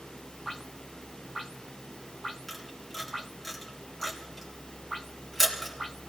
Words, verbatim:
(no speech)